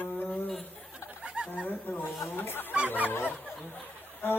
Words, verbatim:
เออฮัลโหลฮัลโหล